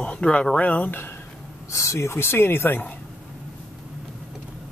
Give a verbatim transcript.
Drive around, see if we see anything.